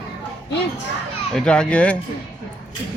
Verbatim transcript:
এটা আগে